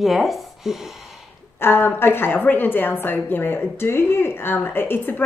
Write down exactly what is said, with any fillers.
Yes. Um, okay, I've written it down. So, you know, do you, um, it's a